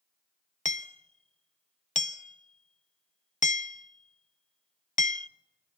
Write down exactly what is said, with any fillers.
(no speech)